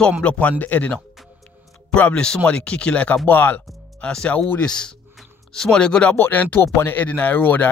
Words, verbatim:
tumble up on the head, you know. Probably somebody kick you like a ball. I say, who this? Somebody go about them two up on the head in the road.